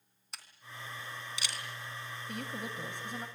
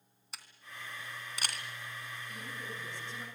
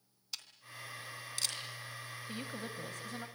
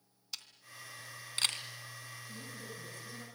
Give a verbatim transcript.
The eucalyptus is an